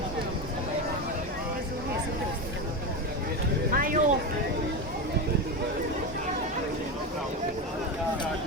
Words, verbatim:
มาอยู่